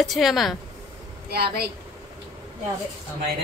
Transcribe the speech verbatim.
છે એમાં યાભાઈ યાભાઈ